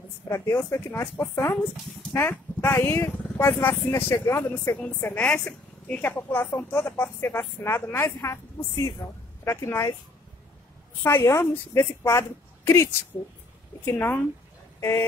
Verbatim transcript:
para Deus, para que nós possamos, né, daí com as vacinas chegando no segundo semestre e que a população toda possa ser vacinada o mais rápido possível, para que nós saiamos desse quadro crítico e que não é,